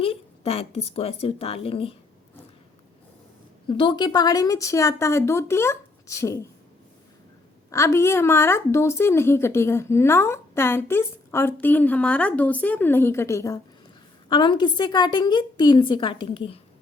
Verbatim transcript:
तैंतीस को ऐसे उतार लेंगे। दो के पहाड़े में छः आता है, दो तिया छः। अब ये हमारा दो से नहीं कटेगा, नौ तैंतीस और तीन हमारा दो से अब नहीं कटेगा। अब हम किससे काटेंगे, तीन से काटेंगे।